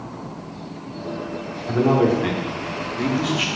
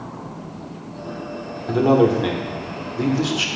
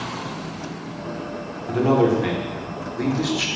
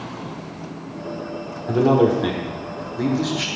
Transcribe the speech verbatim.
And another thing, leave this